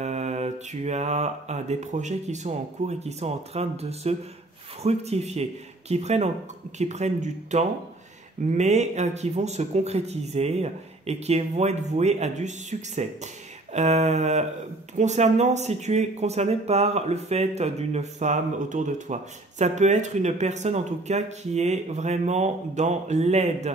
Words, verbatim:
Euh, tu as euh, des projets qui sont en cours et qui sont en train de se fructifier, qui prennent, en, qui prennent du temps, mais euh, qui vont se concrétiser et qui vont être voués à du succès. Euh, concernant si tu es concerné par le fait d'une femme autour de toi, ça peut être une personne en tout cas qui est vraiment dans l'aide.